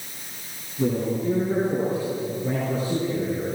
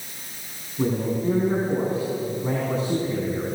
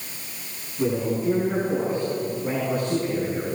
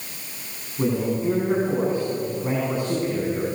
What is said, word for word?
With an inferior force, rank was superior.